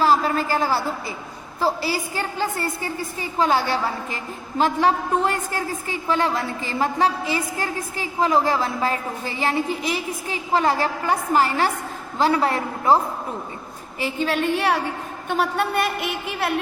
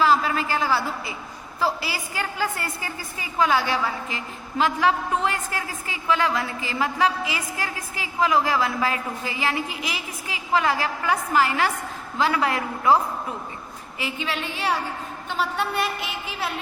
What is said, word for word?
वहाँ पर मैं क्या लगा दूँ ए, तो ए स्क्वायर प्लस ए स्क्वायर किसके इक्वल आ गया वन के, मतलब टू ए स्क्वायर किसके इक्वल है वन के, मतलब ए स्क्वायर किसके इक्वल हो गया वन बाय टू के, यानी कि ए किसके इक्वल आ गया plus minus one by root of to के, ए की वैल्यू ये आ गई। तो मतलब मैं ए की वैल्यू